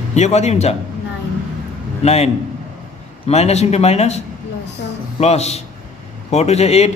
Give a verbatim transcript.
यो कति हुन्छ nine minus into minus plus four to चाहिँ एट